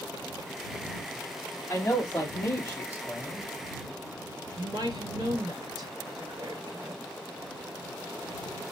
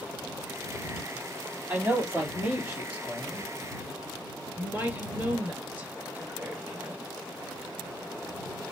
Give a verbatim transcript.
I know it's like me, she explained. You might have known that.